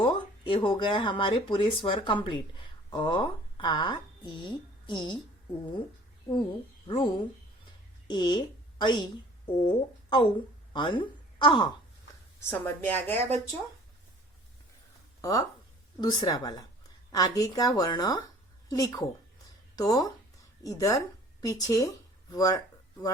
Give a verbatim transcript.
तो ये हो गया हमारे पूरे स्वर कंप्लीट। अ, आ, ई, ई, उ, ऊ, रू, ए, ऐ, ओ, औ, अन, अह। समझ में आ गया बच्चों? अब दूसरा वाला, आगे का वर्ण लिखो। तो इधर पीछे वर्ण